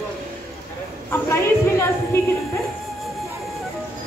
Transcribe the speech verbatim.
Applaus will us speak in